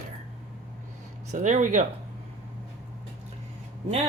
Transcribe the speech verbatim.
there. So there we go. Now